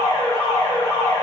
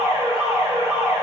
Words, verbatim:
(no speech)